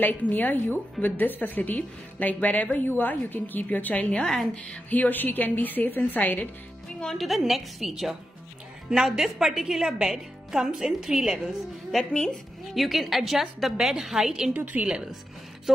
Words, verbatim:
like near you with this facility. Like wherever you are, you can keep your child near and he or she can be safe inside it. Moving on to the next feature. Now this particular bed comes in three levels. That means you can adjust the bed height into three levels. So